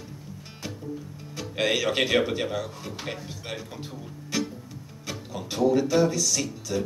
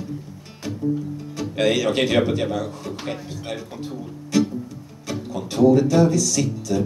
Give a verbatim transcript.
Jag, jag kan inte göra på ett jävla skepp. Det här är ett kontor. Kontoret där vi sitter